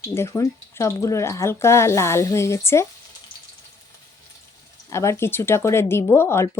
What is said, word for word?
দেখুন সবগুলো হালকা লাল হয়ে গেছে। আবার কিছুটা করে দিব, অল্প